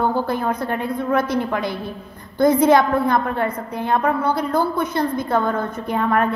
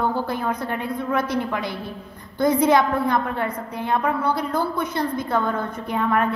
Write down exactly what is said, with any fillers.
लोगों को कहीं और से करने की ज़रूरत ही नहीं पड़ेगी। तो इजीली आप लोग यहाँ पर कर सकते हैं। यहाँ पर हम लोगों के लॉन्ग क्वेश्चंस भी कवर हो चुके हैं। हमारा